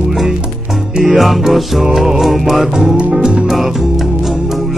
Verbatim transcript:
Yang kosong marbula.